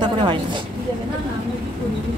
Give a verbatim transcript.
করে হয় না।